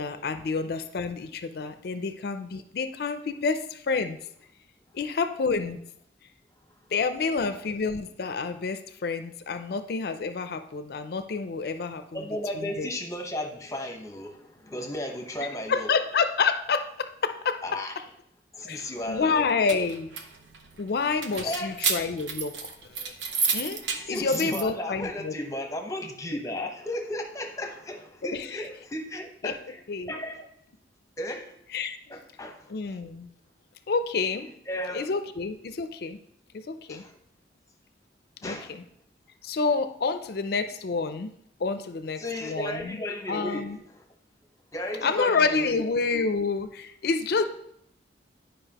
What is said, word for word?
and they understand each other, then they can be they can be best friends. It happens. There are male and females that are best friends, and nothing has ever happened, and nothing will ever happen Omo my between bestie them. should not sha be fine oo, because me I go try my luck. Ah, sis you are luck. Why? Why must you try your luck? Hmm? Is your Sis you babe are not luck. fine enough? Anything man, I'm not gay na. Hey. Eh? Hmm. Okay. It's Um, okay. It's okay. It's okay. Okay. So on to the next one. On to the so next you you are already one. running away. Um, You are already I'm not running running away. away. Oh. It's just